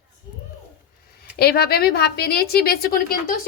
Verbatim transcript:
এইভাবে আমি ভাপিয়ে নিয়েছি বেশিক্ষণ কিন্তু